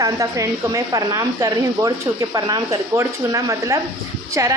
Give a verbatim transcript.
Shanta friend को मैं प्रणाम कर रही हूँ, गोड़ छू के प्रणाम कर, गोड़ छूना मतलब चरण